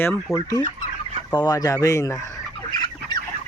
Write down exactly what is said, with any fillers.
M poultry পাওয়া যাবেই না।